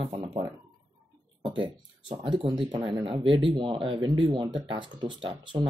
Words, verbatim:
பண்ண போகிறேன். Okay, so அதுக்கு வந்து இப்போ நான் என்னென்னா when do you want when do you want the task to start. So